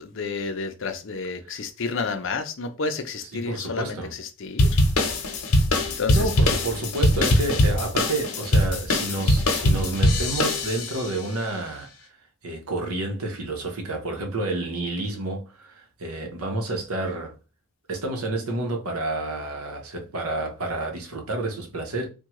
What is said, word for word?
de, de, de, de existir nada más. No puedes existir sí, y solamente existir. Entonces, no, por, por supuesto, es que aparte, o sea, si nos, si nos metemos dentro de una eh, corriente filosófica, por ejemplo, el nihilismo, eh, vamos a estar, estamos en este mundo para, para, para disfrutar de sus placeres.